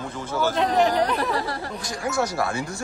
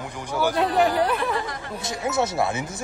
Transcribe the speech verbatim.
너무 좋으셔가지고. 어, 혹시 행사하신 거 안 힘드세요?